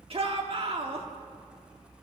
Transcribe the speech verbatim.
Come on!